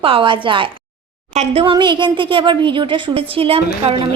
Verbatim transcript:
পাওয়া যায়। একদম আমি এখান থেকে আবার ভিডিওটা শুরু ছিলাম কারণ আমি